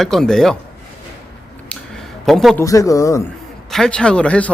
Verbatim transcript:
할 건데요. 범퍼 도색은 탈착을 해서